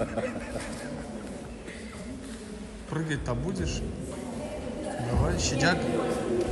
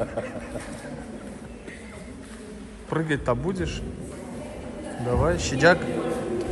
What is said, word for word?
Прыгать-то будешь? Давай, щадяк.